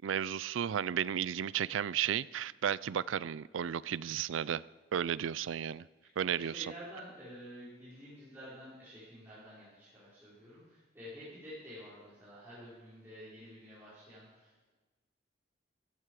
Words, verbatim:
mevzusu hani benim ilgimi çeken bir şey. Belki bakarım o Loki dizisine de. Öyle diyorsan yani. Öneriyorsan. Şeylerden e, bildiğim dizilerden e, şey filmlerden yani çıkarak söylüyorum. E, Happy Death Day vardı mesela. Her öldüğünde yeni bir güne başlayan.